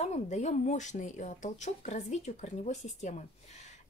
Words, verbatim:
мы даем мощный толчок к развитию корневой системы.